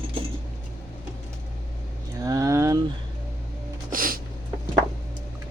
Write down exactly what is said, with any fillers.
Yan.